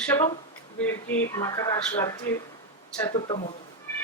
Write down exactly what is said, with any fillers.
వృషభం వీరికి మకర రాశి వారికి చతుర్థమవుతుంది.